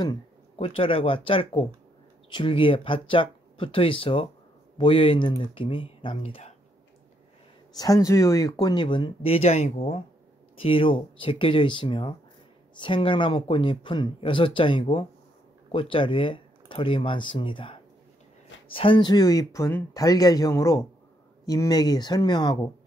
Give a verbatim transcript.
꽃자루가 짧고 줄기에 바짝 붙어있어 모여있는 느낌이 납니다. 산수유의 꽃잎은 네 장이고 뒤로 제껴져 있으며 생강나무 꽃잎은 여섯 장이고 꽃자루에 털이 많습니다. 산수유 잎은 달걀형으로 잎맥이 선명하고